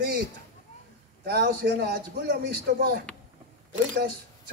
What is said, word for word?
Taas ja näed, kui on istuva, õigas.